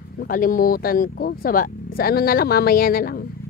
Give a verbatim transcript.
Nakalimutan ko. Sa, ba, sa ano na lang, mamaya na lang.